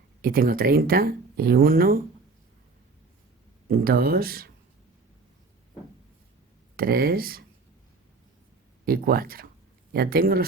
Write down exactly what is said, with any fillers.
Y tengo treinta y uno, dos, tres y cuatro. Ya tengo los